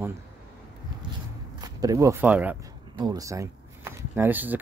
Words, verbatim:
But it will fire up all the same. Now this is a